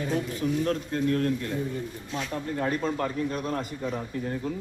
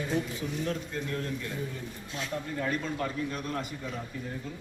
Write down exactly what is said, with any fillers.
खूप सुंदर नियोजन केलं आहे. मग आता आपली गाडी पण पार्किंग करताना अशी करा की जेणेकरून